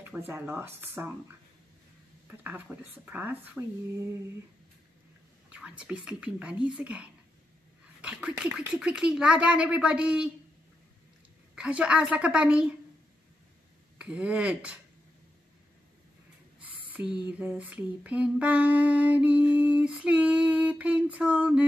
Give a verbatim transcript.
That was our last song. But I've got a surprise for you. Do you want to be sleeping bunnies again? Okay, quickly, quickly, quickly. Lie down, everybody. Close your eyes like a bunny. Good. See the sleeping bunny sleeping till noon.